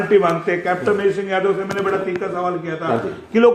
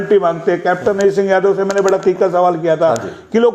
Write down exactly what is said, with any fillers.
मांगते हैं। कैप्टन महेश सिंह यादव से मैंने बड़ा तीखा सवाल किया था कि लोग